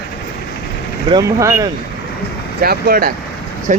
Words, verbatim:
Brahmanand ચાપડા